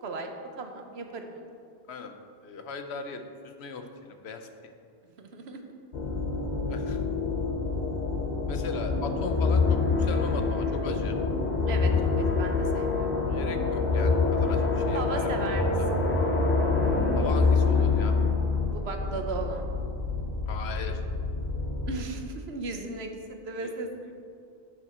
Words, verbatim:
Kolay. Tamam. Yaparım. Aynen. E, Haydariye süzme yoğurtuyla beyaz peynir. Mesela atom falan çok yükselmem atoma. Çok acı. Evet. Evet. Ben de seviyorum. Gerek yok yani. Bu kadar acı bir şey yok. Hava sever misin? Hava hangisi olur ya? Bu baklada olan. Hayır. Yüzündeki sütlü ve sesi.